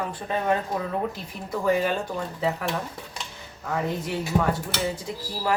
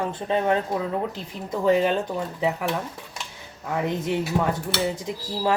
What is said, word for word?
মাংসটা এবারে করে নেবো। টিফিন তো হয়ে গেল, তোমাদের দেখালাম। আর এই যে মাছগুলো এনেছে, এটা কী মাছ